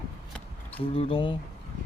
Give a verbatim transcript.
부르릉